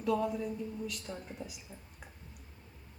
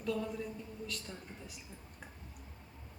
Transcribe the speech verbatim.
Doğal rengim bu işte arkadaşlar.